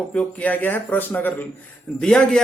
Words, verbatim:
उपयोग किया गया है। प्रश्न अगर दिया गया